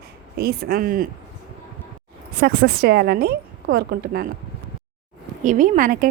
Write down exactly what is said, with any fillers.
ఈ సక్సెస్ చేయాలని కోరుకుంటున్నాను. ఇవి మనకే